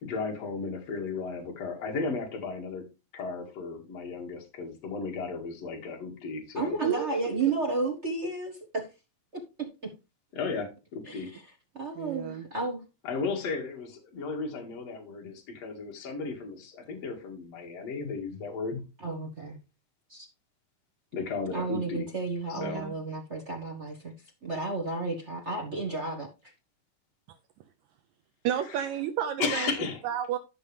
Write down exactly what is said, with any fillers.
drive home in a fairly reliable car. I think I'm gonna have to buy another car for my youngest because the one we got her was like a hoopty. So. Oh my God! You know what a hoopty is? Oh yeah, hoopty. Oh, yeah. oh. I will say that it was the only reason I know that word is because it was somebody from this. I think they were from Miami. They used that word. Oh, okay. They called it. I won't even tell you how so. old I was when I first got my license, but I was already driving. I've been driving. No, saying you probably know since I was